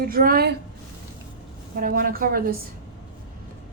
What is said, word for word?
dry, but I want to cover this